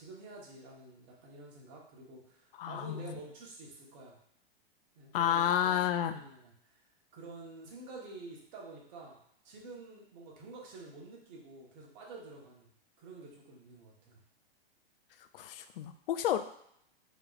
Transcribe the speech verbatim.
지금 해야지라는 약간 이런 생각. 그리고 나도 아, 내가 멈출 수 있을 거야. 네, 그런 아, 음, 그런 생각이 있다 보니까 지금 뭔가 경각심을 못 느끼고 계속 빠져들어가는 그런 게 조금 있는 것 같아요. 그러시구나. 혹시 어-